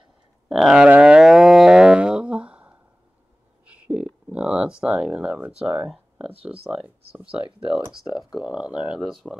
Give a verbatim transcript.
out of, shoot, no, that's not even numbered, sorry. That's just like some psychedelic stuff going on there. This one